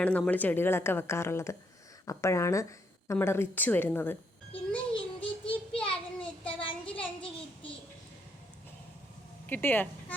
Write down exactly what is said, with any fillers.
ആണ് നമ്മൾ ചെടികളൊക്കെ വെക്കാറുള്ളത്. അപ്പോഴാണ് നമ്മുടെ റിച്ച് വരുന്നത്. ഇന്ന് ഹിന്ദി ടിപി ആയിരുന്നു ഇട്ടത്. അഞ്ചിൽ അഞ്ച് കിട്ടി. കിട്ടിയാ?